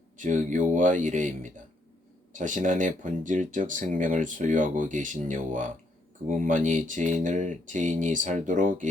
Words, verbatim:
즉 여호와 이레입니다. 자신 안에 본질적 생명을 소유하고 계신 여호와, 그분만이 죄인을 죄인이 살도록